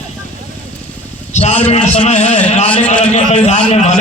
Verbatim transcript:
चार मिनट समय है, काले कलर के परिधान में